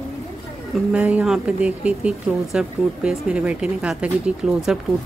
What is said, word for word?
मैं यहाँ पे देख रही थी क्लोजअप टूथपेस्ट। मेरे बेटे ने कहा था कि जी क्लोजअप टूथ